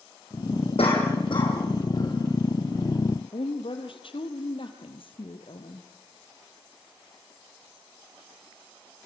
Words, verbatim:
Only brothers, children, nothing, sneered Owen.